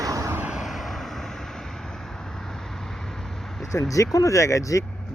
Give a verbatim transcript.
যে কোনো জায়গায় যে